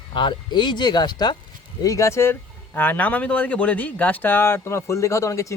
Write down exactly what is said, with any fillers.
আর এই যে গাছটা, এই গাছের নাম আমি তোমাদেরকে বলে দিই। গাছটা তোমরা ফুল দেখে হয়তো অনেকে